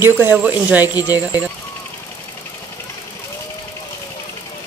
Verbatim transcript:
Video को है वो एंजॉय कीजिएगा।